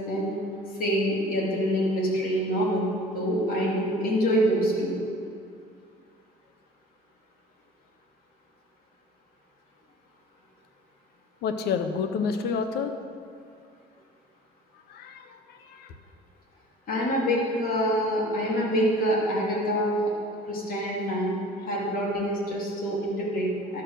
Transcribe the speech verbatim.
than, say, a thrilling mystery novel, though I do enjoy those too. What's your go to mystery author? I am a big, uh, I am a big uh, Agatha Christie fan. Her plotting is just so intricate